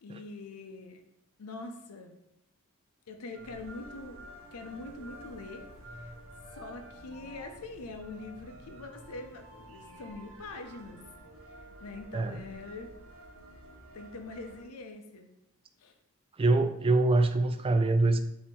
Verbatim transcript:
E, nossa, eu tenho, quero muito, quero muito, muito ler. Só que, assim, é um livro que você... São mil páginas, né? Então, É. é, tem que ter uma resiliência. Eu, eu acho que eu vou ficar lendo esse